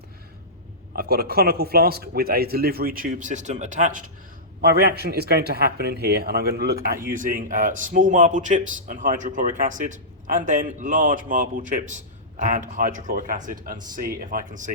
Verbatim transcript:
I've got a conical flask with a delivery tube system attached. My reaction is going to happen in here, and I'm going to look at using uh, small marble chips and hydrochloric acid, and then large marble chips and hydrochloric acid, and see if I can see